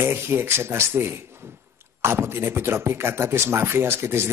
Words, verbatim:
έχει εξεταστεί από την Επιτροπή κατά της Μαφίας και της